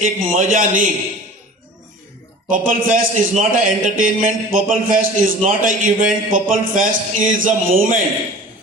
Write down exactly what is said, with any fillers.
એક મજાની. Purple Fest is not an entertainment. Purple Fest is not an event. Purple Fest is a movement.